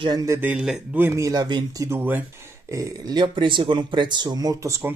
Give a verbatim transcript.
agende del duemilaventidue. Eh, le ho prese con un prezzo molto scontato.